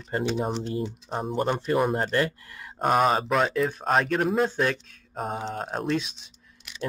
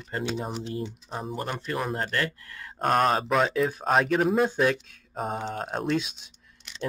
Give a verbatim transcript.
depending on the on what I'm feeling that day. Uh, but if I get a mythic, uh, at least